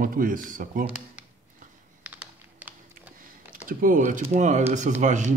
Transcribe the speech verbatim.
quanto esse, sacou? Tipo, é tipo uma dessas vaginas